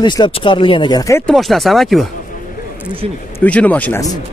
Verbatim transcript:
ishlab chiqarilgan ekan. Qayerda mashinasi amaki bu? Uchini mashinasi.